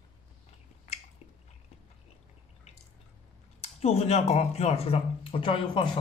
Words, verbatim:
豆腐酱糕挺好吃的，我这儿又放少。